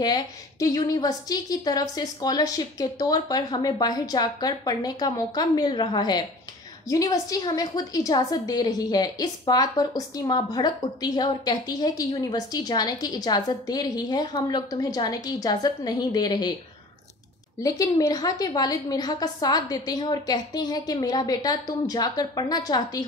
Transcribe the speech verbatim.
है कि यूनिवर्सिटी की तरफ से स्कॉलरशिप के तौर पर हमें बाहर जाकर पढ़ने का मौका मिल रहा है। यूनिवर्सिटी हमें खुद इजाज़त दे रही है। इस बात पर उसकी माँ भड़क उठती है और कहती है कि यूनिवर्सिटी जाने की इजाज़त दे रही है, हम लोग तुम्हें जाने की इजाज़त नहीं दे रहे। लेकिन मिरहा के वालिद मिरहा का साथ देते हैं और कहते हैं कि मेरा बेटा तुम जाकर पढ़ना चाहती